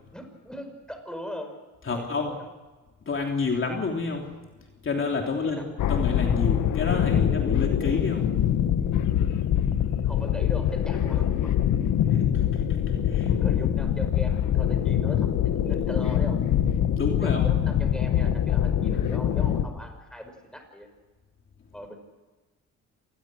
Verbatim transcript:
Thật luôn không? Thật không? Tôi ăn nhiều lắm luôn, biết không? Cho nên là tôi mới lên, tôi nghĩ là nhiều. Cái đó thì nó bị lên ký không? Không phải kỹ đâu, chắc chắn mà. Có dùng năm trăm gram thôi, tự nhiên nó thành lên calo đấy không? Đúng rồi không? năm trăm gram nha, năm trăm gram là gì đâu, chứ không ăn hai bịch snack vậy. Rồi mình